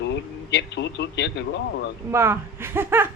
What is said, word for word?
ศูนย์เจ็ดศูนย์ศูนย์เจ็ดหรือเปล่าบ่